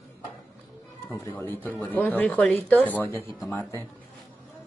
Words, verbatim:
Con frijolitos, huevitos, con frijolitos, cebollas y tomate.